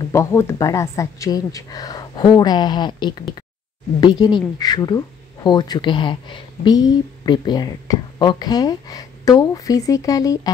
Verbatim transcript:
बहुत बड़ा सा चेंज हो रहा है, एक बिगिनिंग शुरू हो चुके हैं। Be prepared, okay. तो फिजिकली